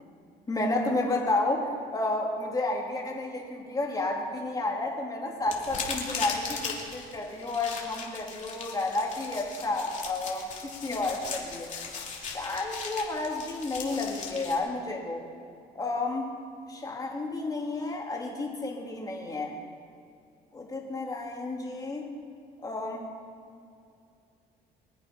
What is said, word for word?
मैं ना तुम्हें बताऊं, मुझे आइडिया नहीं है क्योंकि और याद भी नहीं आ रहा है, तो मैं ना साथ साथ गुनगुनाने की कोशिश कर रही हूँ और हम कर रही हूँ वो गाना कि अच्छा किसकी आवाज़ लग रही है। शान की आवाज़ भी नहीं लग रही है यार मुझे वो। शान भी नहीं है, अरिजीत सिंह भी नहीं है, उदित नारायण जी,